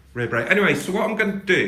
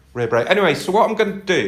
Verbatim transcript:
Rib, right. Anyway, so what I'm going to